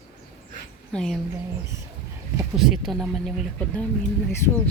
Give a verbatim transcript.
Ayan guys. Tapos ito naman yung likod namin. Ay sus.